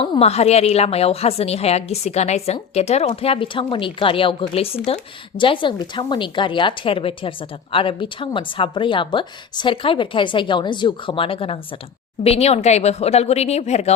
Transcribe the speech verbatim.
माहारियारि लामायाव हाजोनि हाया गिसिगानायजों गेदेर अन्थाइया बिथांमोननि गारियाव गोग्लैसिनदों जायजों बिथांमोननि गारिया थेर बेथेर जादों आरो बिथांमोन साब्रैयाबो सेरखाय बेरखाय जायगायावनो जिउ खोमानो गोनां जादों। बेनि अनगायैबो उदालगुरिनि भेरगाव